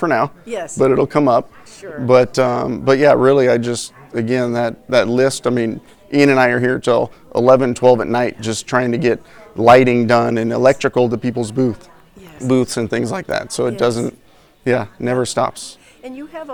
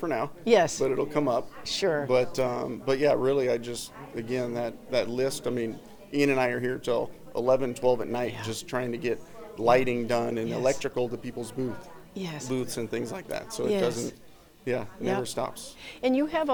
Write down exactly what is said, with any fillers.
for now. Yes. But it'll come up. Sure. But um, but yeah, really, I just again that that list. I mean, Ian and I are here till eleven, twelve at night, yeah. just trying to get lighting done and electrical to people's booth, yes. booths and things like that. So it yes. doesn't, yeah, never yeah. stops. And you have